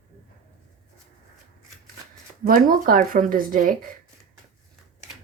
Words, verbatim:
One more card from this deck.